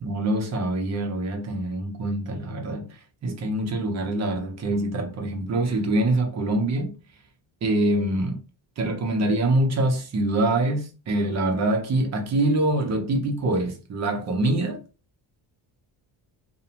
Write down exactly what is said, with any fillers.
No lo sabía, lo voy a tener en cuenta, la verdad. Es que hay muchos lugares, la verdad, que visitar. Por ejemplo, si tú vienes a Colombia, em, te recomendaría muchas ciudades. Eh, la verdad, aquí, aquí lo, lo típico es la comida